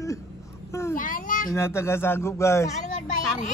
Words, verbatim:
Ternyata gak sanggup guys.